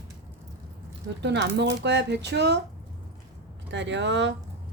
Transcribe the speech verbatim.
로또는 안 먹을 거야, 배추? 기다려.